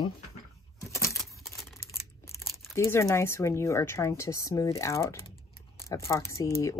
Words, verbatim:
These are nice when you are trying to smooth out epoxy